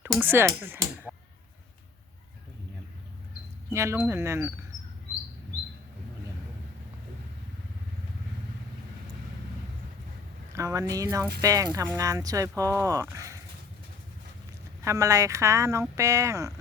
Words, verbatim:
ถุงเสื้อยันลงนั่นนั่นเอาวันนี้น้องแป้งทำงานช่วยพ่อทำอะไรคะน้องแป้ง